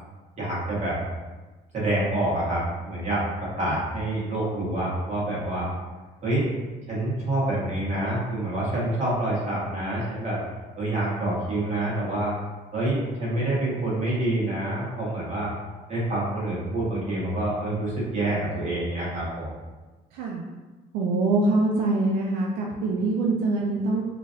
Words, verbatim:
อยากจะแบบแสดงออกอะครับเหมือนอยากประกาศให้โลกรู้อะว่าแบบว่าเฮ้ยฉันชอบแบบนี้นะคือเหมือนว่าฉันชอบรอยสักนะฉันแบบเอออยากเจาะคิ้วนะแต่ว่าเฮ้ยฉันไม่ได้เป็นคนไม่ดีนะพอเหมือนว่าได้ฟังคนอื่นพูดบางทีมันก็เออรู้สึกแย่กับตัวเองเงี้ยครับผม ค่ะโอ้โฮเข้าใจเลยนะคะกับสิ่งที่คุณเจออันนี้ต้อง